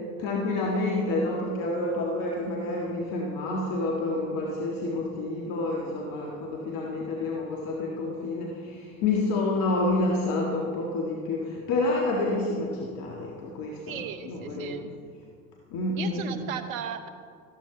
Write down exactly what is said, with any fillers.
tranquillamente, no? Perché avevo paura che magari mi fermassero per un qualsiasi motivo, insomma, quando finalmente abbiamo passato il confine mi sono rilassata un poco di più. Però è una bellissima città, ecco questo. Sì, Non sì, sì. voglio- Mm, Io sono mm. stata